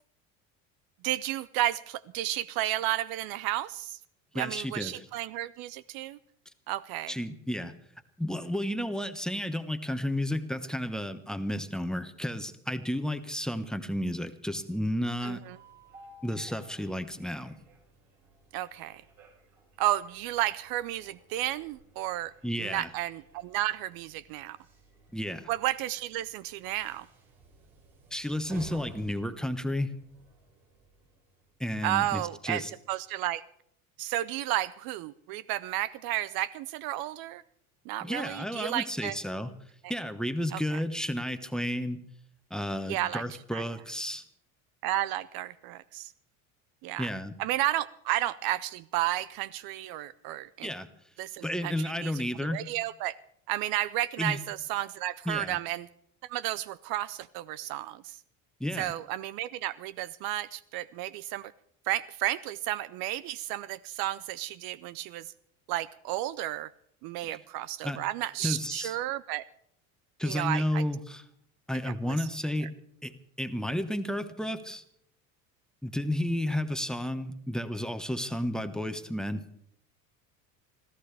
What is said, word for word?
Did you guys pl did she play a lot of it in the house? I Yes, mean, she was she did. playing her music too? Okay. She yeah. Well well, you know what? Saying I don't like country music, that's kind of a a misnomer 'cause I do like some country music, just not Mhm. the stuff she likes now. Okay. Oh, you liked her music then or not Yeah. and and not her music now? Yeah. What what does she listen to now? She listens to, like, newer country and it's Oh, as just opposed to, like so do you like who? Reba McEntire, is that considered older? Not Yeah, really? I Do you I would like say the so. okay. Yeah, Reba's Okay. good, Shania Twain, uh, Yeah, I like Garth Shania. Brooks. I like Garth Brooks. Yeah. Yeah. I mean, I don't I don't actually buy country or or and Yeah, listen but to and and country I don't music on the either. radio, but, I mean, I And recognize you those songs and I've heard yeah. 'em, and some of those were crossover songs. Yeah. So, I mean, maybe not Reba as much, but maybe some frank frankly, some maybe some of the songs that she did when she was, like, older may have crossed Uh, over. I'm not s 'cause sure, but, you 'cause know, I I I know I I haven't wanna listened to her. say it it might have been Garth Brooks. Didn't he have a song that was also sung by Boyz II Men?